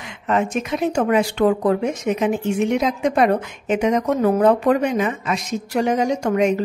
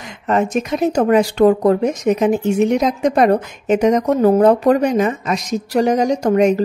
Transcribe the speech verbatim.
যেখানে তোমরা স্টোর করবে সেখানে ইজিলি রাখতে পারো, এতে দেখো নোংরাও পড়বে না, আর শীত চলে গেলে তোমরা এগুলো